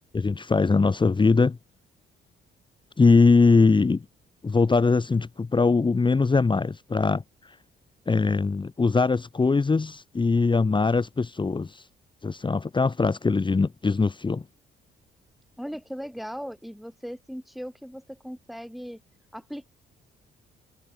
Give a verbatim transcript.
que a gente faz na nossa vida e voltadas assim, tipo, para o, o menos é mais, para usar as coisas e amar as pessoas. Essa é uma, tem uma frase que ele di- diz no filme. Olha que legal! E você sentiu que você consegue aplicar